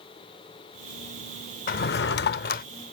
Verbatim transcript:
(no speech)